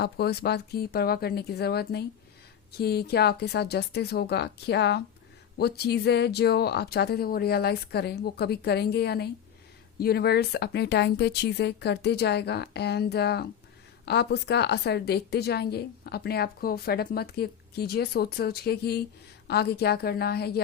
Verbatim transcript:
आपको इस बात की परवाह करने की ज़रूरत नहीं कि क्या आपके साथ जस्टिस होगा, क्या वो चीज़ें जो आप चाहते थे वो रियलाइज़ करें वो कभी करेंगे या नहीं। यूनिवर्स अपने टाइम पे चीज़ें करते जाएगा एंड uh, आप उसका असर देखते जाएंगे। अपने आप को फेडअप मत कीजिए सोच सोच के कि आगे क्या करना है।